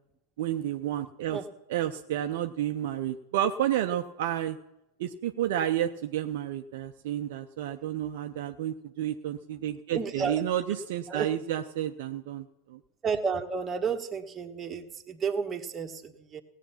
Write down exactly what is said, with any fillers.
when they want, else else they are not doing marriage. But funny enough, I it's people that are yet to get married that are saying that. So I don't know how they are going to do it until they get there. You know, these things are easier said than done. So Said and done. I don't think it, it, it even makes sense to the end.